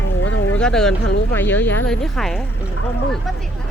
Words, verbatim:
โอ้โหตรงนู้นก็เดินทะลุมาเยอะแยะเลยนี่ไข่ก็มืด